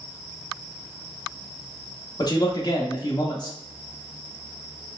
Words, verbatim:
But you looked again in a few moments.